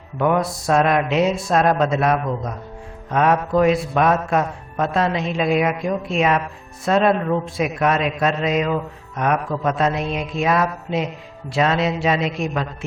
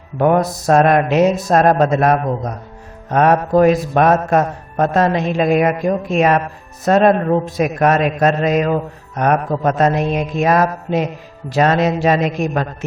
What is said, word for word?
बहुत सारा ढेर सारा बदलाव होगा। आपको इस बात का पता नहीं लगेगा क्योंकि आप सरल रूप से कार्य कर रहे हो। आपको पता नहीं है कि आपने जाने अनजाने की भक्ति